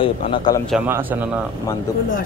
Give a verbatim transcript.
Anak kalam jamaah sana na manduk.